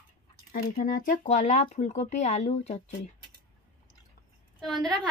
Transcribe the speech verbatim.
আর এখানে আছে কলা ফুলকপি আলু চচ্চড়ি। তো বন্ধুরা